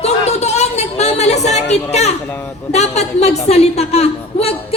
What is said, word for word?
Kung totoong nagmamalasakit ka, dapat magsalita ka. Huwag